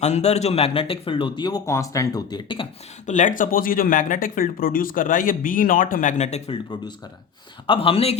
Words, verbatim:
अंदर जो magnetic field होती है वो कांस्टेंट होती है, ठीक है। तो लेट सपोज ये जो मैग्नेटिक फील्ड प्रोड्यूस कर रहा है ये B not magnetic field produce कर रहा है। अब हमने